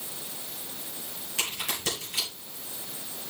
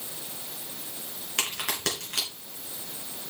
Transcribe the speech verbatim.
(no speech)